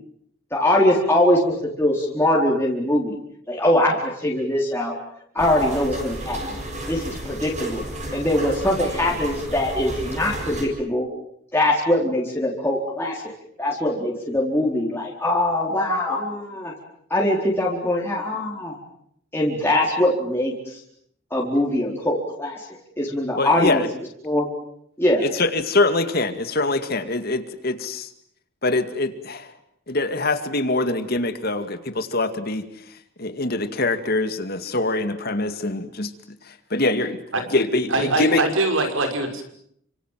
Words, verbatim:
The audience always wants to feel smarter than the movie. Like, oh, I can figure this out. I already know what's going to happen. This is predictable. And then when something happens that is not predictable, that's what makes it a cult classic. That's what makes it a movie. Like, oh, wow. Ah, I didn't think that was going to happen. Ah. And that's what makes a movie a cult classic, is when the well, audience yeah. is on. Yeah. It's, it certainly can. It certainly can. It, it, it's, but it, it, It, it has to be more than a gimmick, though. People still have to be into the characters and the story and the premise and just. But yeah, you're. I, yeah, but I, I, gimmick, I do like like you. Would,